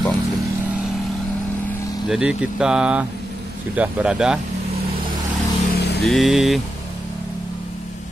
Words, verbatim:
Pak Muslim. Jadi kita sudah berada di